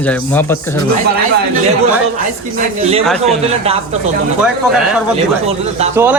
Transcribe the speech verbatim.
মোহাম্মদ কা শরবত লেবু আইসক্রিম লেবু সহ দিলে ডাবটা চলতো না কয়েক প্রকার শরবত দিবা